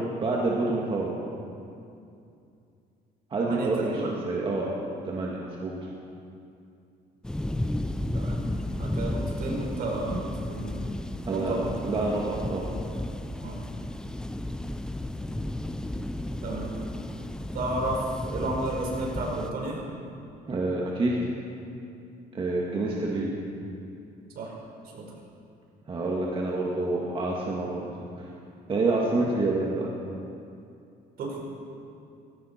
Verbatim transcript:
بعد دبوس الهرم. عدد تمانية الكواكب تقريبا. الشمسية اه تمانية مظبوط. تمام. بعد كده نقطتين وانت أنا خطأت. لا أنا صح. تمام. تعرف ايه العملة الرسمية بتاعت بريطانيا؟ آه، أكيد. آه، جنيه استرليني. صح، شاطر. هقول لك أنا برضه عاصمة برضه. إيه عاصمة اليابان بقى؟ طوكيو.